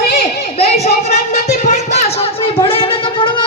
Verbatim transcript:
બે છોકરા નથી ભણતા, છોકરી ભણે ને તો ભણવા